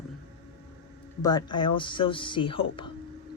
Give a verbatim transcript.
but I also see hope.